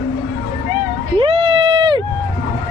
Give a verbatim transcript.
Yay!